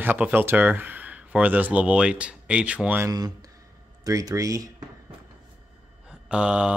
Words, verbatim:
HEPA filter for this Levoit H one thirty-three. Uh,